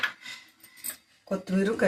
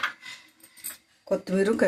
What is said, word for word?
కొత్తిమీర